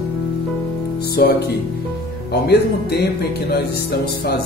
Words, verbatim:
Só que, ao mesmo tempo em que nós estamos fazendo